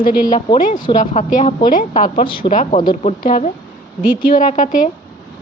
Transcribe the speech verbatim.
আলহামদুলিল্লাহ পড়ে সূরা ফাতিহা পড়ে তারপর সূরা কদর পড়তে হবে। দ্বিতীয় রাকাতে